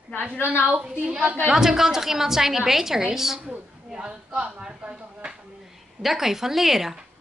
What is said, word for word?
Nou, als je dan nou op tien gaat kijken... Want er kan toch iemand zijn die beter is? Ja, dat kan, maar daar kan je toch wel van leren. Daar kan je van leren.